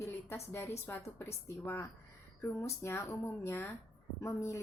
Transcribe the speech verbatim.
probabilitas dari suatu peristiwa. Rumusnya umumnya memiliki